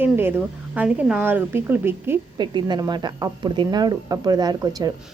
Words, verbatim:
ఏం లేదు, అందుకే నాలుగు పీకులు పీక్కి పెట్టిందనమాట. అప్పుడు తిన్నాడు, అప్పుడు దారికి వచ్చాడు.